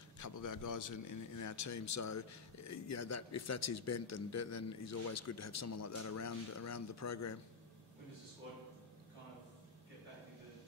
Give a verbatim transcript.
a couple of our guys in, in, in our team. So, you know, that if that's his bent, then then he's always good to have someone like that around around the program. When does the squad kind of get back into